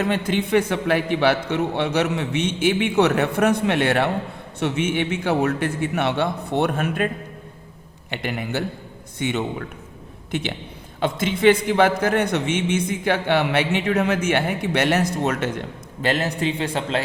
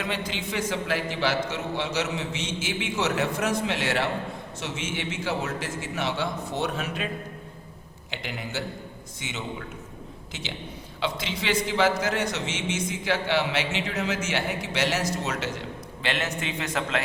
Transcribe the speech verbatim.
अगर मैं three phase supply की बात करूं और अगर मैं वी ए बी को रेफरेंस में ले रहा हूं, सो वी ए बी का वोल्टेज कितना होगा, four hundred eight an angle zero volt. ठीक है, अब थ्री फेज की बात कर रहे हैं, सो वी बी सी का मैग्नीट्यूड हमें दिया है कि बैलेंस्ड वोल्टेज है, बैलेंस थ्री फेज सप्लाई